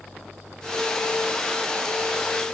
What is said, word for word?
(no speech)